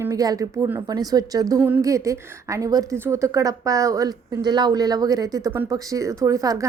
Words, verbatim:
मी gallery पूर्णपणे स्वच्छ धुवून घेते आणि वरती जो होतं कडप्पा म्हणजे लावलेला वगैरे तिथं पण पक्षी थोडीफार